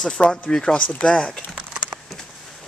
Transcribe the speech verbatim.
the front, three across the back.